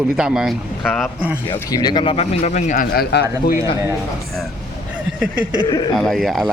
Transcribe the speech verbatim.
คุณพี่ตามมาครับเดี๋ยวคลิปเดี๋ยวกันรอแป๊บนึงรอแป๊บนึงอ่านอ่านคุยกันอะไรอะอะไร